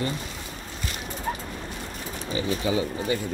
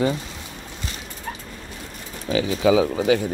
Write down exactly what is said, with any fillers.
এই যে কালারগুলো দেখে